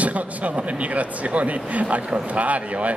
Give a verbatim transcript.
Sono le migrazioni al contrario, eh.